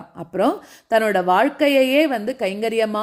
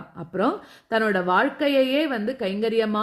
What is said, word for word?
அப்புறம் தன்னோட வாழ்க்கையே வந்து கைங்கரியமா